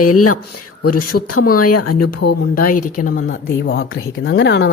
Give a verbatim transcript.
എല്ലാം ഒരു ശുദ്ധമായ അനുഭവം ഉണ്ടായിരിക്കണമെന്ന് ദൈവം ആഗ്രഹിക്കുന്നു. അങ്ങനെയാണ്